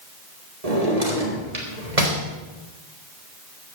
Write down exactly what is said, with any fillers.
(no speech)